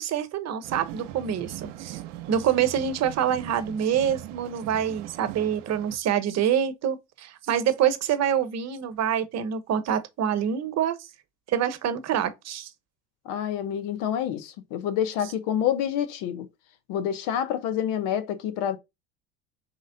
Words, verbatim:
certa não, sabe, no começo. No começo a gente vai falar errado mesmo, não vai saber pronunciar direito, mas depois que você vai ouvindo, vai tendo contato com a língua, você vai ficando craque. Ai, amiga, então é isso. Eu vou deixar aqui como objetivo. Vou deixar para fazer minha meta aqui para